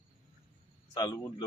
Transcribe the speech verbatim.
चालवून